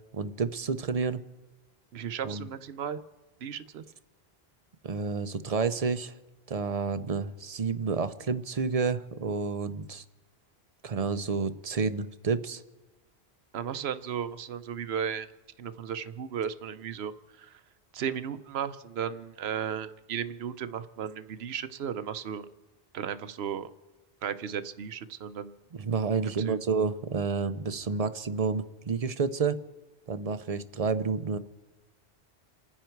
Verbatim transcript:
und Dips zu trainieren. Wie viel schaffst du Und maximal? Liegestütze? äh, so dreißig, dann sieben, acht Klimmzüge und keine Ahnung, so zehn Dips. Aber machst du dann so, machst du dann so wie bei, ich kenne noch von Sascha Huber, dass man irgendwie so zehn Minuten macht und dann äh, jede Minute macht man irgendwie Liegestütze oder machst du dann einfach so drei, vier Sätze Liegestütze und dann Ich mache eigentlich immer Klimmzüge? so äh, bis zum Maximum Liegestütze. Dann mache ich drei Minuten